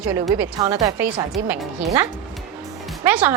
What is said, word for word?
最 Louis Vuitton 咧都係非常之明顯啦。孭上